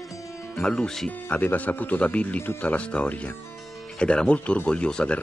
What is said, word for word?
Ma Lucy aveva saputo da Billy tutta la storia ed era molto orgogliosa del